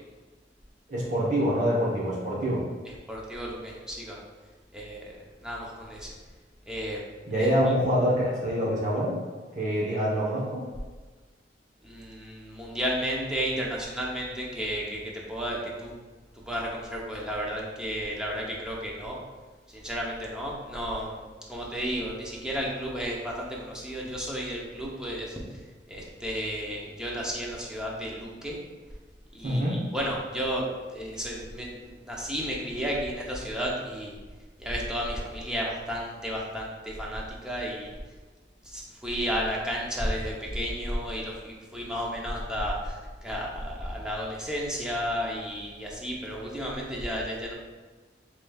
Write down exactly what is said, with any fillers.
Esportivo, no deportivo, esportivo. Esportivo, lo que es música. Eh, nada más con ese. Eh, ¿Y hay algún jugador que hayas traído que sea bueno? Que digas lo conozco. mm, mundialmente, internacionalmente, que, que, que te pueda, que tú, tú puedas reconocer, pues la verdad que, la verdad que creo que no. Sinceramente no. No, como te digo, ni siquiera el club es bastante conocido. Yo soy del club, pues, este, yo nací en la ciudad de Luque. Y Ujú. bueno, yo eh, soy- me- nací, me crié aquí en esta ciudad y ya ves, toda mi familia es bastante, bastante fanática y fui a la cancha desde pequeño y lo fui, fui más o menos hasta ca- a la adolescencia y, y así, pero últimamente ya, ya, ya no,